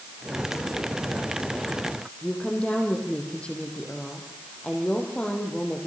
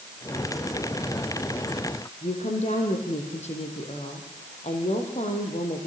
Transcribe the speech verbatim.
You come down with me, continued the Earl, and you'll find we'll make